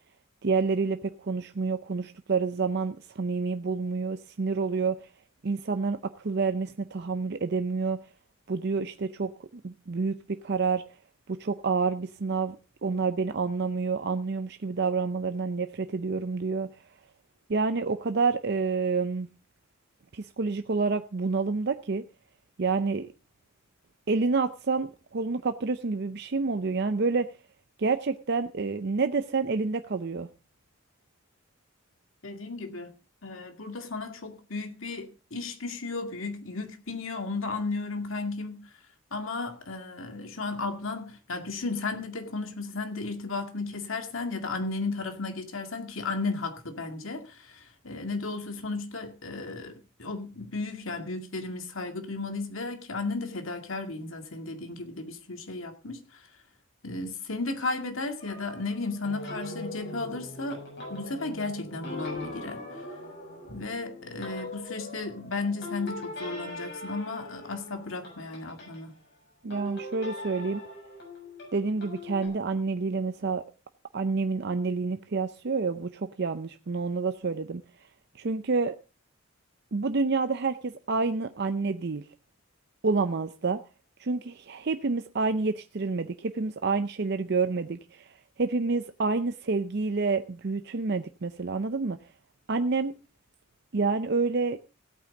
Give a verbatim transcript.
Diğerleriyle pek konuşmuyor. Konuştukları zaman samimi bulmuyor. Sinir oluyor. İnsanların akıl vermesine tahammül edemiyor. Bu diyor işte çok büyük bir karar. Bu çok ağır bir sınav. Onlar beni anlamıyor. Anlıyormuş gibi davranmalarından nefret ediyorum diyor. Yani o kadar e, psikolojik olarak bunalımda ki yani elini atsan kolunu kaptırıyorsun gibi bir şey mi oluyor? Yani böyle gerçekten e, ne desen elinde kalıyor. Dediğim gibi e, burada sana çok büyük bir iş düşüyor, büyük yük biniyor. Onu da anlıyorum kankim. Ama e, şu an ablan ya düşün sen de de konuşmasa sen de irtibatını kesersen ya da annenin tarafına geçersen ki annen haklı bence. E, ne de olsa sonuçta e, o büyük yani büyüklerimiz saygı duymalıyız ve ki annen de fedakar bir insan senin dediğin gibi de bir sürü şey yapmış. E, seni de kaybederse ya da ne bileyim sana karşı da bir cephe alırsa bu sefer gerçekten bunalıma girer. Ve e, bu süreçte bence sen de çok zorlanacaksın ama asla bırakma yani ablanı. Yani şöyle söyleyeyim. Dediğim gibi kendi anneliğiyle mesela annemin anneliğini kıyaslıyor ya bu çok yanlış. Bunu ona da söyledim. Çünkü bu dünyada herkes aynı anne değil. Olamaz da. Çünkü hepimiz aynı yetiştirilmedik. Hepimiz aynı şeyleri görmedik. Hepimiz aynı sevgiyle büyütülmedik mesela anladın mı? Annem yani öyle